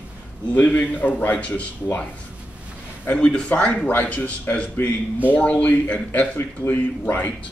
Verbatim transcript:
living a righteous life. And we defined righteous as being morally and ethically right